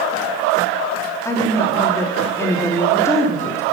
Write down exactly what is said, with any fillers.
I do not know that anybody will offend me.